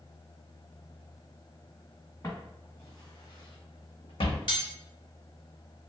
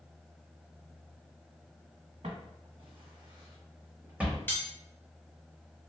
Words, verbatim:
(no speech)